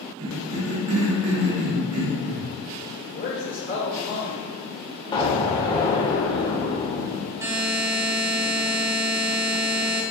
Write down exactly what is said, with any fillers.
Where's this fellow from?